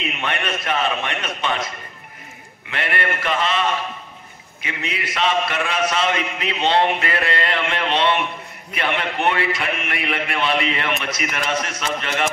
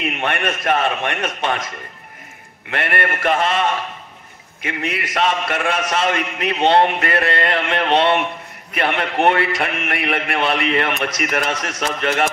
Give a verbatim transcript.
Minus चार minus पांच है। मैंने कहा कि मीर साहब कर्रा साहब इतनी वार्म दे रहे हैं हमें वार्म कि हमें कोई ठंड नहीं लगने वाली है। हम अच्छी तरह से सब जगह